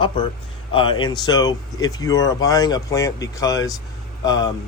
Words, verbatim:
upper. Uh, and so if you are buying a plant because um,